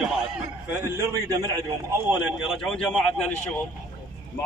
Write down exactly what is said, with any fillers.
جماعتنا، فاللي يريده من عندهم اولا يرجعون جماعتنا للشغل.